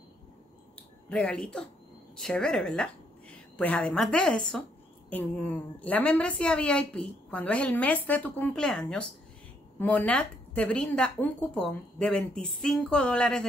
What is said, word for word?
Regalitos. Chévere, ¿verdad? Pues además de eso, en la membresía V I P, cuando es el mes de tu cumpleaños, Monat te brinda un cupón de veinticinco dólares de